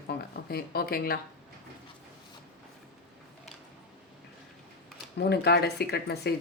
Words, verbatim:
போங்க. ஓகே ஓகேங்களா? மூணு கார்டு சீக்ரெட் மெசேஜ்